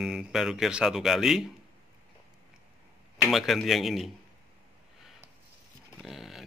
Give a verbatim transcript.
baru gear satu kali, cuma ganti yang ini. Nah,